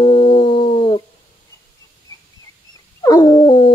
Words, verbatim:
Oh.